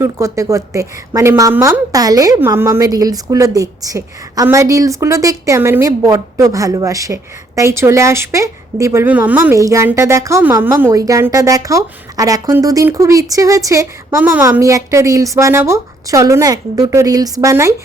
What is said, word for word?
Shoot করতে করতে, মানে মাম্মাম তাহলে মাম্মামের রিলসগুলো দেখছে। আমার রিলসগুলো দেখতে আমার মেয়ে বড্ড ভালোবাসে, তাই চলে আসবে, দিয়ে বলবে মাম্মাম এই গানটা দেখাও, মাম্মাম ওই গানটা দেখাও। আর এখন দুদিন খুব ইচ্ছে হয়েছে মাম্মাম আমি একটা রিলস বানাবো, চলো না এক দুটো রিলস বানাই।